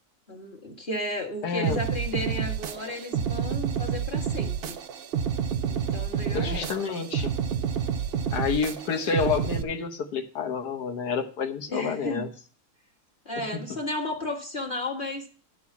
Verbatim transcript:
Que é o que é. eles aprenderem agora, eles vão fazer para sempre. Então, legal. Justamente. Aí, por isso eu logo lembrei de você. Eu falei, caramba, né? Ela pode me salvar nessa. É, não sou nem uma profissional, mas